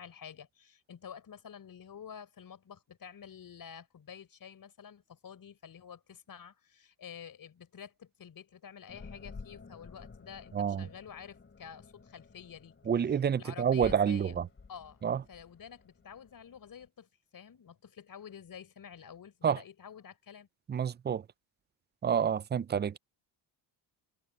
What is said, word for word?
الحاجة. انت وقت مثلا اللي هو في المطبخ بتعمل آه، كوباية شاي مثلا ففاضي، فاللي هو بتسمع، آه، بترتب في البيت، بتعمل اي حاجة فيه، فالوقت ده انت اه، مشغله عارف كصوت خلفية ليك. والاذن بتتعود العربية على سايق، اللغة. اه، صح. فودانك بتتعود على اللغة زي الطفل، فاهم؟ ما الطفل اتعود ازاي، سمع الأول فبدأ صح، يتعود على الكلام. مزبوط. اه اه، فهمت عليك.